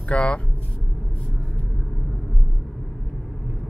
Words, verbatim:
car.